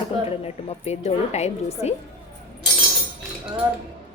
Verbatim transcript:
చేసుకుంటారు అన్నట్టు మా పెద్దోళ్ళు టైం చూసి.